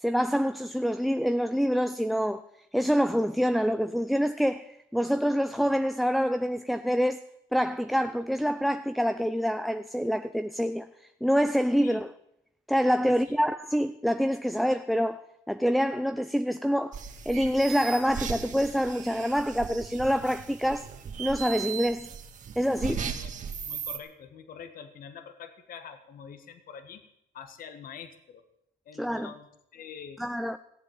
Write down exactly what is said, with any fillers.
se basa mucho en los libros y no, eso no funciona. Lo que funciona es que vosotros los jóvenes ahora lo que tenéis que hacer es practicar, porque es la práctica la que ayuda, a la que te enseña, no es el libro. O sea, la teoría sí, la tienes que saber, pero la teoría no te sirve. Es como el inglés, la gramática. Tú puedes saber mucha gramática, pero si no la practicas, no sabes inglés. Es así. Muy correcto, es muy correcto. Al final la práctica, como dicen por allí, hace al maestro. Entonces, claro, claro.